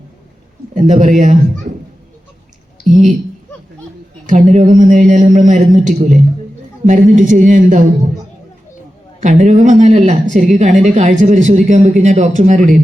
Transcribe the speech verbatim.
എന്താ പറയുക, ഈ കണ്ണ് രോഗം വന്നു കഴിഞ്ഞാൽ നമ്മൾ മരുന്നുറ്റിക്കൂലേ? മരുന്നുറ്റിച്ച് കഴിഞ്ഞാൽ എന്താവും? കണ്ണ് രോഗം വന്നാലല്ല, ശരിക്കും കണ്ണിൻ്റെ കാഴ്ച പരിശോധിക്കാൻ പോയി കഴിഞ്ഞാൽ ഡോക്ടർമാരുടെ